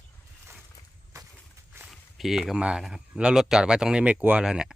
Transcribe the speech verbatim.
พี่ก็มานะครับแล้วรถจอดไว้ตรงนี้ไม่กลัวแล้วเนี่ย